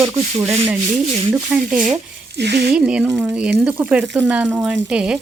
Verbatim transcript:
వరకు చూడండి. ఎందుకంటే ఇది నేను ఎందుకు పెడుతున్నాను అంటే